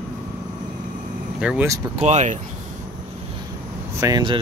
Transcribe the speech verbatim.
They're whisper quiet. Fans at